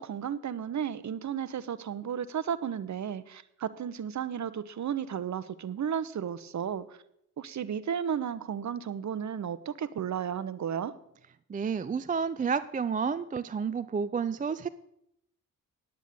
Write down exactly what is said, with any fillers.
건강 때문에 인터넷에서 정보를 찾아보는데 같은 증상이라도 조언이 달라서 좀 혼란스러웠어. 혹시 믿을 만한 건강 정보는 어떻게 골라야 하는 거야? 네, 우선 대학병원 또 정부보건소